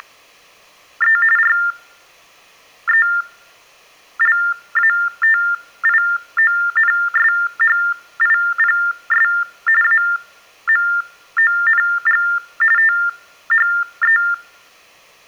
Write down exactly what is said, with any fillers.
(no speech)